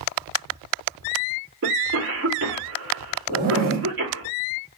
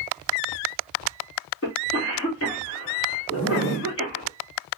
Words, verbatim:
(no speech)